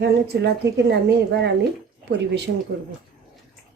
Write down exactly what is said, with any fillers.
এখানে চুলা থেকে নামিয়ে এবার আমি পরিবেশন করব।